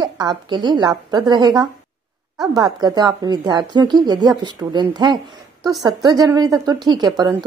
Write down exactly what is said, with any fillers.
आपके लिए लाभप्रद रहेगा। अब बात करते हैं अपने विद्यार्थियों की। यदि आप स्टूडेंट हैं तो सत्रह जनवरी तक तो ठीक है, परंतु